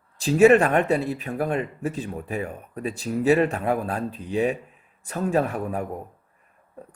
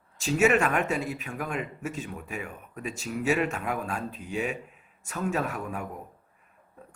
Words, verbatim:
징계를 당할 때는 이 평강을 느끼지 못해요. 근데 징계를 당하고 난 뒤에 성장하고 나고